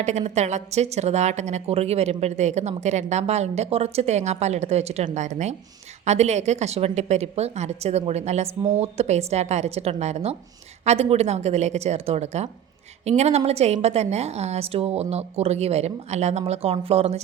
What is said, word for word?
ഇങ്ങനെ തിളച്ച് ചെറുതായിട്ട് ഇങ്ങനെ കുറുകി വരുമ്പോഴത്തേക്ക് നമുക്ക് രണ്ടാം പാലിൻ്റെ കുറച്ച് തേങ്ങാപ്പാൽ എടുത്ത് വെച്ചിട്ടുണ്ടായിരുന്നേ. അതിലേക്ക് കശുവണ്ടിപ്പരിപ്പ് അരച്ചതും കൂടി നല്ല സ്മൂത്ത് പേസ്റ്റായിട്ട് അരച്ചിട്ടുണ്ടായിരുന്നു, അതും കൂടി നമുക്കിതിലേക്ക് ചേർത്ത് കൊടുക്കാം. ഇങ്ങനെ നമ്മൾ ചെയ്യുമ്പോൾ തന്നെ സ്റ്റൂ ഒന്ന് കുറുകി വരും. അല്ലാതെ നമ്മൾ കോൺഫ്ലോർ ഒന്ന്